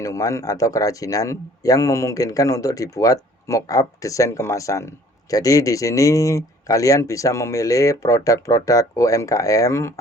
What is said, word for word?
minuman atau kerajinan yang memungkinkan untuk dibuat mock-up desain kemasan. Jadi di sini kalian bisa memilih produk-produk U M K M